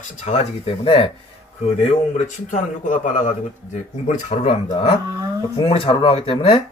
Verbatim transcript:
훨씬 작아지기 때문에 그 내용물에 침투하는 효과가 빨라가지고 이제 국물이 잘 우러납니다. 아 국물이 잘 우러나기 때문에